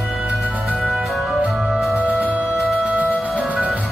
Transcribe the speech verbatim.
(no speech)